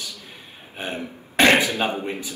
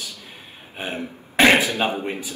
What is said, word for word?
Um, it's another win to